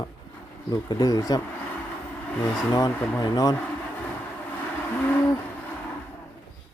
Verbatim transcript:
ลูกกระดื้อจับแม่สินอนกับบ่ให้นอน